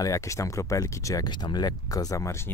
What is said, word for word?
ale jakieś tam kropelki, czy jakieś tam lekko zamarznięte